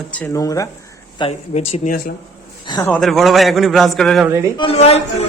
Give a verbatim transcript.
হচ্ছে নোংরা, তাই বেডশিট নিয়ে আসলাম। আমাদের বড় ভাই এখনই ব্রাশ করে সব রেডি।